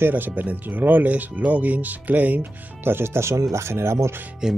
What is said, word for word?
cartera, se permiten roles, logins, claims, todas estas son las generamos en